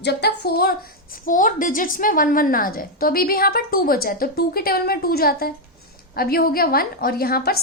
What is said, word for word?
जब तक four four digits में वन वन ना आ जाए। तो अभी भी यहाँ पर टू बचा है, तो टू के टेबल में टू जाता है। अब ये हो गया वन और यहाँ पर